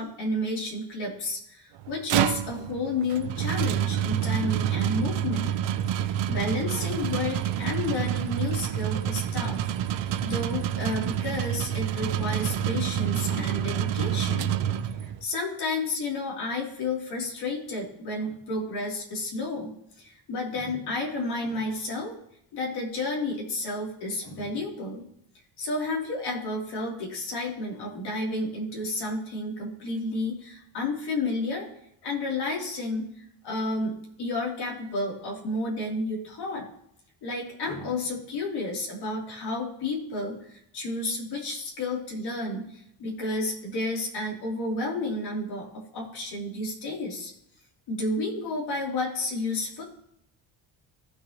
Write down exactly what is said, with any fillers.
animation clips, which is a whole new challenge in timing and movement. Balancing work and learning new skill is tough, though uh, because it requires patience and dedication. Sometimes, you know, I feel frustrated when progress is slow, but then I remind myself that the journey itself is valuable. So, have you ever felt the excitement of diving into something completely unfamiliar and realizing um, you're capable of more than you thought? Like, I'm also curious about how people choose which skill to learn because there's an overwhelming number of options these days. Do we go by what's useful?